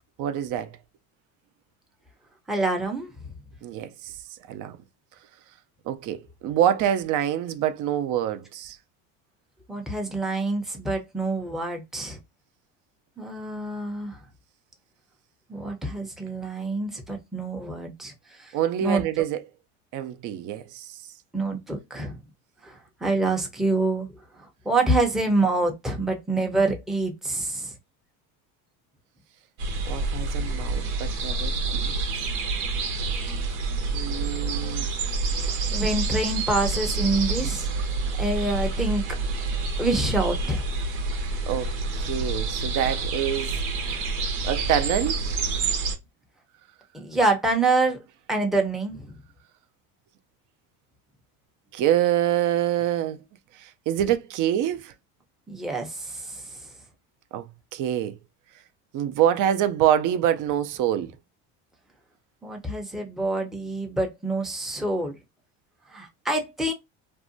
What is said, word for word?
What is that? Alarm. Yes, alarm. Okay. What has lines but no words? What has lines but no words? Uh, what has lines but no words? Only when it is Notebook. empty. Yes. Notebook. I'll ask you, what has a mouth but never eats? What has a mouth but never eats? Hmm. When train passes in this, uh, I think we shout. Okay, so that is a tunnel. Yeah, tunnel, another name. Uh, is it a cave? Yes. Okay. What has a body but no soul? What has a body but no soul? I think